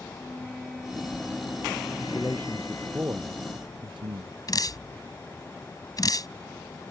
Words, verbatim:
Relations with Four continue.